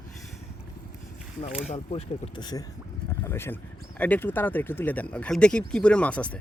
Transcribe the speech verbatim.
না ও জাল পরিষ্কার করতেছে। আসেন এটা একটু তাড়াতাড়ি একটু তুলে দেন, খালি দেখি কী পরিমাণ মাছ আছে।